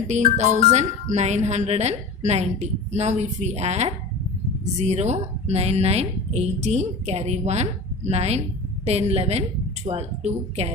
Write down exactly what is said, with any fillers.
seventeen thousand nine hundred ninety. Now if we add zero, nine, nine, eighteen, carry one, nine, ten, eleven, twelve, two carry